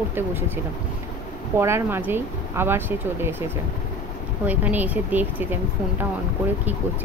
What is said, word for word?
পড়তে বসেছিলাম, পড়ার মাঝেই আবার সে চলে এসেছে। ও এখানে এসে দেখছে যে আমি ফোনটা অন করে কি করছি।